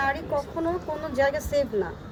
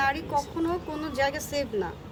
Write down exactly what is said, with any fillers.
শাড়ি কখনো কোনো জায়গায় সেফ না।